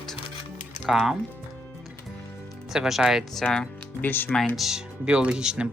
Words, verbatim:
К. Це вважається більш-менш біологічним